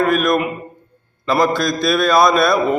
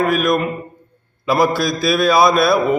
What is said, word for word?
வாழ்விலும் நமக்கு தேவையான